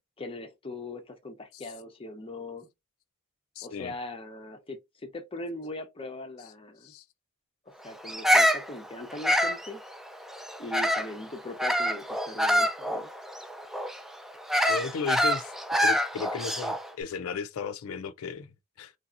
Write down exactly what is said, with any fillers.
quién eres tú, estás contagiado, sí o no. O sí. sea, sí, sí te ponen muy a prueba la, o sea, como esa confianza en la gente y también tu propia comunicación. Ahora que lo dices, creo, creo que en ese escenario estaba asumiendo que